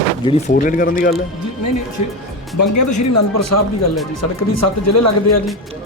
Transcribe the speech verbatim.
ਜਿਹੜੀ four lane ਕਰਨ ਦੀ ਗੱਲ ਹੈ ਜੀ? ਨਹੀਂ ਨਹੀਂ, ਬੰਗੇ ਤੋਂ ਸ਼੍ਰੀ ਅਨੰਦਪੁਰ ਸਾਹਿਬ ਦੀ ਗੱਲ ਹੈ ਜੀ। ਸੜਕ ਦੀ ਸੱਤ ਜ਼ਿਲ੍ਹੇ ਲੱਗਦੇ ਆ ਜੀ,